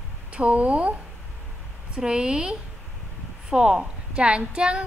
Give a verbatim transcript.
two three four ចាអញ្ចឹង